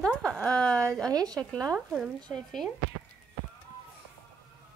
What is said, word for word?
ده آه اهي شكلها زي ما انتم شايفين.